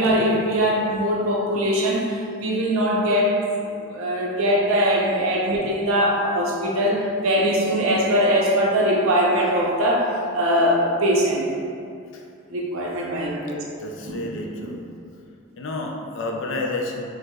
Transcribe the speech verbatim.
if we are more population, we will not get uh, get the ad- admit in the hospital very soon as per as per the requirement of the uh, patient requirement by the patient. That's really true. You know, urbanization